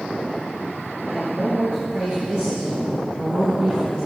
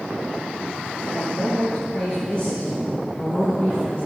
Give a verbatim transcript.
that no motor plane visiting or no reference